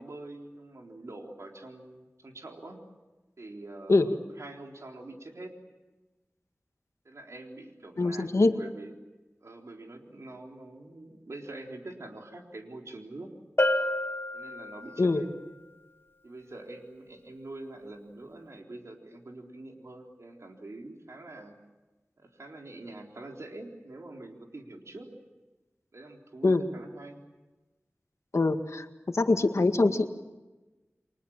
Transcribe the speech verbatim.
bơi nhưng mà mình đổ vào trong trong chậu á, thì, ờ, Ừm. hai hôm sau nó bị chết hết. Thế là em bị, kiểu, hai hôm sau ngại chết hết. bởi vì ờ, bởi vì nó nó nó bây giờ em mới biết là nó khác cái môi trường nước, thế nên là nó bị chết Ừm. hết. Thì bây giờ em em em nuôi lại lần nữa này, bây giờ thì em có nhiều kinh nghiệm hơn, thì em cảm thấy khá là, ờ, khá là nhẹ nhàng, khá là dễ nếu mà mình có tìm hiểu trước. Đấy là một thú Ừm. khá là hay. Ừ, thật ra thì chị thấy chồng chị